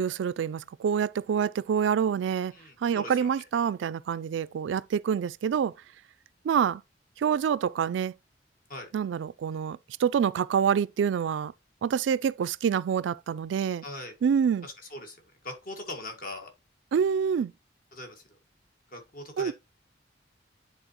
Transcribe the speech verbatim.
すると言いますか、こうやってこうやってこうやろうね、うん、はい、分かりそうですよね。ました、みたいな感じでこうやっていくんですけど、まあ、表情とかね、はい。なんだろう、この人との関わりっていうのは、私結構好きな方だったので、はい。うん。確かにそうですよね。学校とかもなんか、うんうん。例えばですけど、学校とかでうん。